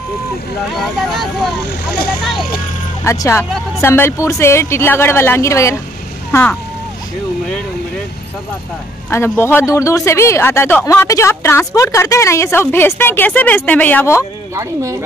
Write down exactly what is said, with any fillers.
अच्छा, संबलपुर से टिटलागढ़, बलांगीर वगैरह। हाँ, उमरेड उमरेड सब आता है। अच्छा, बहुत दूर दूर से भी आता है। तो वहाँ पे जो आप ट्रांसपोर्ट करते हैं ना, ये सब भेजते हैं, कैसे भेजते हैं भैया वो? गाड़ी में।